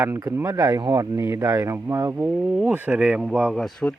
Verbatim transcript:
อันขึ้นมาได้หอดหนีได้นะมาบู๊แสดงว่าก็สุด